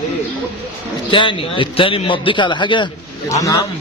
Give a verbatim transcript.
الثاني الثاني مضيك على حاجه؟ نعم